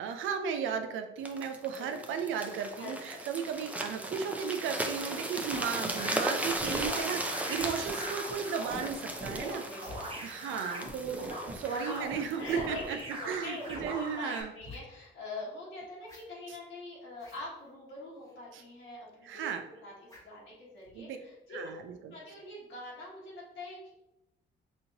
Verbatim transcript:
अ, हाँ, मैं याद करती हूँ, मैं उसको हर पल याद करती हूँ। कभी-कभी अ, खुश भी करती हूँ। देखिए माँ माँ की छुरी से ना इमोशंस को कोई दबा नहीं सकता, है ना? हाँ, तो सॉरी मैंने मुझे हाँ, पाती हैं। अ, वो कहते हैं ना कि कहीं न कहीं अ, आप रूबरू हो पाती हैं अपनी बेटी हाँ, के साथ इस गाने के ज़रिए। बि जी, मैं हाँ, समझ बिल्कुल। पाती हूँ और ये गाना मुझे लगता है कि